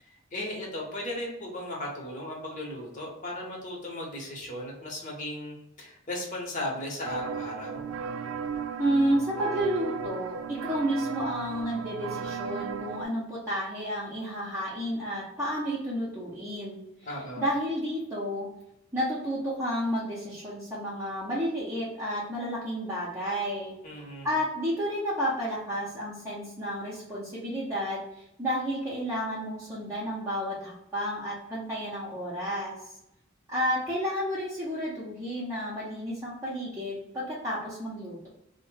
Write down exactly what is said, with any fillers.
Eh, ito, puwede rin po bang makatulong ang pagluluto para matutong magdesisyon at mas maging responsable sa araw-araw? Hmm, sa pagluluto, ikaw mismo ang nagdedesisyon kung anong putahe ang ihahain at paano ito lutuin. Oo. Dahil dito, natututo kang magdesisyon sa mga maliliit at malalaking bagay. Mm. At dito rin napapalakas ang sense ng responsibilidad dahil kailangan mong sundan ang bawat hakbang at bantayan ang oras. At kailangan mo rin siguraduhin na malinis ang paligid pagkatapos magluto.